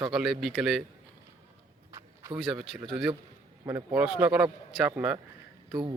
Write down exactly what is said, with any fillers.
সকালে বিকেলে খুবই চাপের ছিল, যদিও মানে পড়াশোনা করা চাপ না তবু